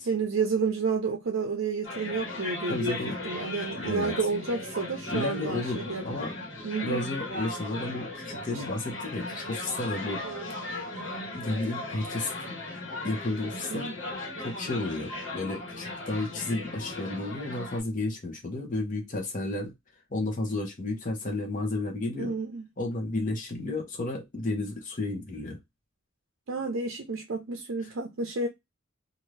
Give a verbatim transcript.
henüz yazılımcılar da o kadar oraya yatırım yapmıyor diye büyük ihtimal. Yani ileride olacaksa da şu an İleride olur şey ama biraz önce mesela bu küçük test bahsettim ya, küçük ofisler ve bu yani herkes yapıldığı ofisler çok şey oluyor. Böyle küçük daha çizim açıklarında oluyor. Daha fazla gelişmemiş oluyor. Böyle büyük tersaneler ondan fazla uğraşıyor. Büyük tersaneler malzemeler geliyor. Hı. Ondan birleştiriliyor. Sonra deniz suya indiriliyor. Aa, değişikmiş. Bak bir sürü farklı şey